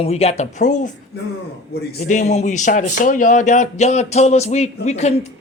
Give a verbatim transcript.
We got the proof. No, no, no. What he said. And then when we tried to show y'all, y'all, y'all told us we we couldn't